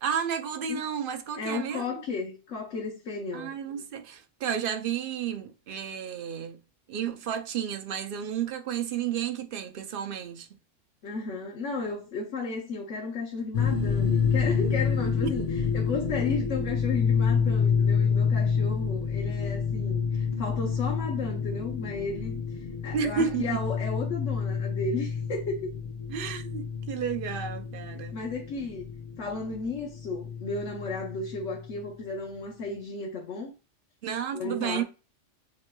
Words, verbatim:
Ah, não é Golden não, mas qual que É é um mesmo? cocker, cocker spaniel. Ai, não sei. Então, eu já vi é, em fotinhas, mas eu nunca conheci ninguém que tem, pessoalmente. Aham. Não, eu, eu falei assim, eu quero um cachorro de madame. Quero, quero não, tipo assim, eu gostaria de ter um cachorrinho de madame, entendeu? E meu cachorro, ele é assim, faltou só a madame, entendeu? Mas ele, eu acho que é, o- é outra dona a dele. Que legal, cara. Mas é que, falando nisso, meu namorado chegou aqui, eu vou precisar dar uma saidinha, tá bom? Não, tudo Vamos falar, bem.